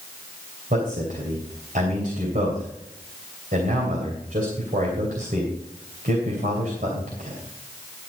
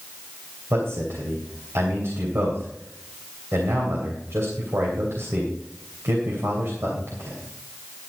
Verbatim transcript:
But, said Teddy, I mean to do both. And now, Mother, just before I go to sleep, give me Father's button again.